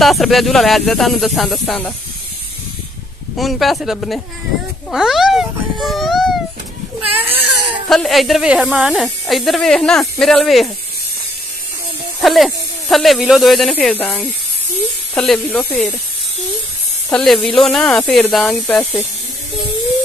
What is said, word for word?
दस रुपया झूला लिया जिदा तुहानू दसा दसा दा हुण पैसे लभने थले इधर वेख हरमान इधर वेख ना मेरे अल वेख थले थले विलो दो जने फेर दांगी थले विलो फेर थले विलो ना फेर दांगी पैसे